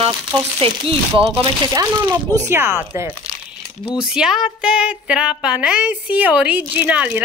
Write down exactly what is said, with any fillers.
fosse tipo, come c'è, ah no, no, busiate, busiate trapanesi originali.